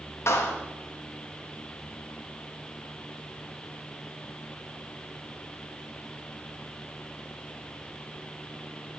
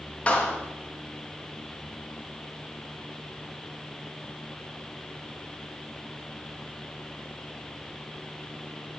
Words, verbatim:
(no speech)